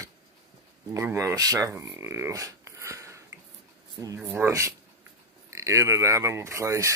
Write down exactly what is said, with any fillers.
myself was in and out of a place.